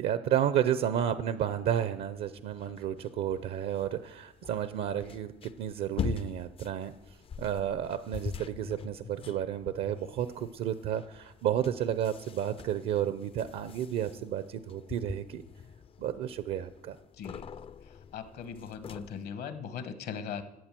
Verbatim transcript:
यात्राओं का जो समा आपने बांधा है ना, सच में मन रोचक हो उठा है और समझ में आ रहा है कि कितनी ज़रूरी हैं यात्राएं। अ, आपने जिस तरीके से अपने सफ़र के बारे में बताया बहुत खूबसूरत था। बहुत अच्छा लगा आपसे बात करके और उम्मीद है आगे भी आपसे बातचीत होती रहेगी। बहुत बहुत शुक्रिया आपका। जी, आपका भी बहुत-बहुत धन्यवाद। बहुत अच्छा लगा